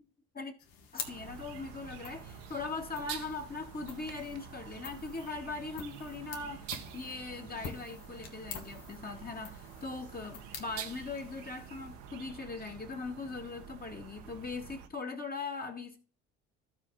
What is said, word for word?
है ना, तो मेरे को लग रहा है थोड़ा बहुत सामान हम अपना खुद भी अरेंज कर लेना, क्योंकि हर बारी हम थोड़ी ना ये गाइड वाइड को लेके जाएंगे अपने साथ, है ना। तो बाद में तो एक दो ट्रैक्स हम खुद ही चले जाएंगे, तो हमको ज़रूरत तो पड़ेगी। तो बेसिक थोड़े थोड़ा अभी